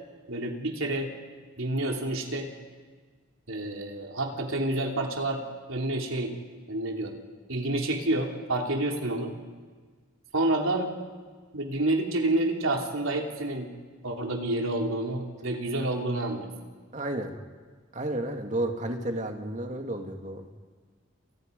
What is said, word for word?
böyle bir kere dinliyorsun işte e, hakikaten güzel parçalar önüne şey önüne diyor. İlgini çekiyor. Fark ediyorsun onu. Sonradan dinledikçe dinledikçe aslında hepsinin orada bir yeri olduğunu ve güzel olduğunu anlıyorsun. Aynen. Aynen aynen. Doğru. Kaliteli albümler öyle oluyor, doğru.